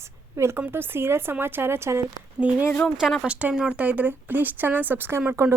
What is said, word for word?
Welcome to serial ಸಮಾಚಾರ channel. ನೀವೇನಾದರೂ ನಮ್ಮ ಚಾನಲ್ ಫಸ್ಟ್ ಟೈಮ್ ನೋಡ್ತಾ ಇದ್ರೆ ಪ್ಲೀಸ್ ಚಾನಲ್ ಸಬ್ಸ್ಕ್ರೈಬ್ ಮಾಡ್ಕೊಂಡು